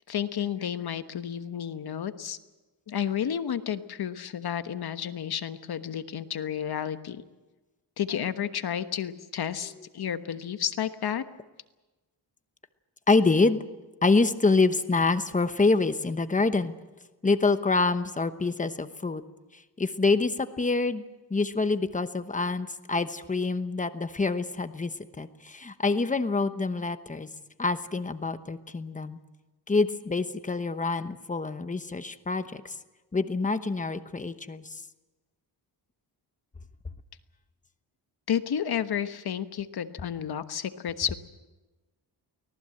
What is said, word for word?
thinking they might leave me notes. I really wanted proof that imagination could leak into reality. Did you ever try to test your beliefs like that? I did. I used to leave snacks for fairies in the garden, little crumbs or pieces of fruit. If they disappeared, usually because of ants, I'd scream that the fairies had visited. I even wrote them letters asking about their kingdom. Kids basically ran full on research projects with imaginary creatures. Did you ever think you could unlock secret